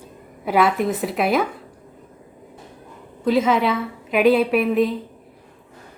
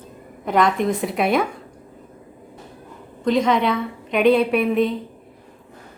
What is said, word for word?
రాతి ఉసిరికాయ పులిహోర రెడీ అయిపోయింది.